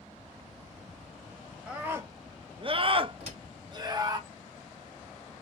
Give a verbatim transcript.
(no speech)